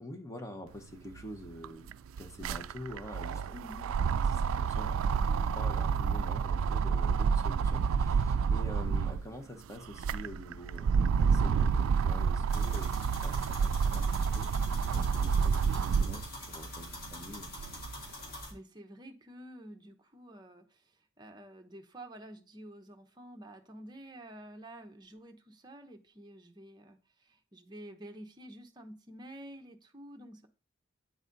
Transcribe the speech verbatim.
Oui, voilà, après c'est quelque chose, heu, d'assez bateau, hein, si ça fonctionne pas, alors tout le monde va trouver de d'autres solutions. Mais, hem, comment ça se passe aussi au niveau, heu, personnel pour toi? Est-ce que, heu, tu passes attention un petit peu à ton statut lumineux sur, heu, ta vie de famille? Mais c'est vrai que, heu, du coup, heu heu, des fois, voilà, je dis aux enfants: «Bah, attendez, heu, là, jouez tout seuls et puis, heu, je vais, heu, je vais vérifier juste un petit mail et tout», donc ça